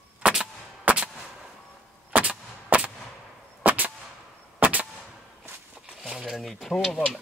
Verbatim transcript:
I'm going to need two of them